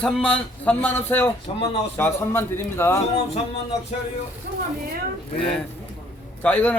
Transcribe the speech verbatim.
삼만, 삼만 없어요? 삼만 나왔습니다. 자, 삼만 드립니다. 종합 삼만 낚시하래요. 종합이에요? 네. 자, 이거는